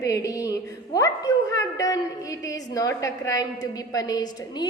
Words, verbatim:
Bedi. What you have done it is not a crime to B punished.